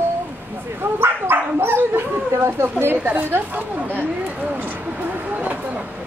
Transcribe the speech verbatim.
顔がと真似で作ってました。見えたら。だったもんね。ここもそうだったの。